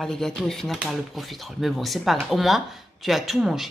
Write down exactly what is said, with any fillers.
les gâteaux et finir par le profiterole. Mais bon, c'est pas grave. Au moins, tu as tout mangé.